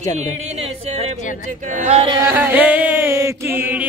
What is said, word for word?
कीड़ी ने सर मुझ कर